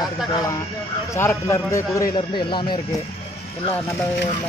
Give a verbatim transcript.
போகலாம். சாரத்துலேருந்து குதிரையிலேருந்து எல்லாமே இருக்குது. எல்லாம் நல்ல